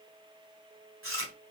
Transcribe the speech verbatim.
(no speech)